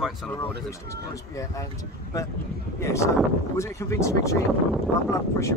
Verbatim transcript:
points on the board, isn't it? Yeah, and but yeah. So was it a convincing victory? My blood pressure